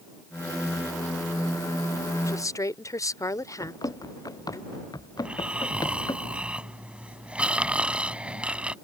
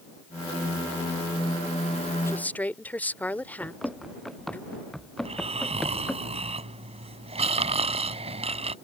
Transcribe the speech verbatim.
She straightened her scarlet hat.